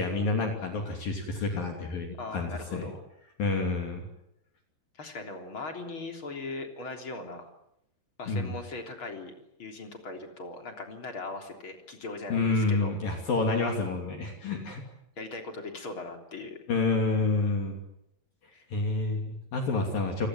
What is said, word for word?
いやみんななんかどっか就職するかなっていうふうにああ、感じなるですね。ほど。うん。確かにでも周りにそういう同じような、まあ、専門うん。性高い友人とかいると、なんかみんなで合わせて起業じゃうないですけん。いど、や、そうなりますもんね。やりたいことできそうだなっていう。うーん。えー、東さんは直